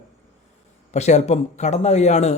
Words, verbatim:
പക്ഷേ അല്പം കടന്ന കൈയാണ്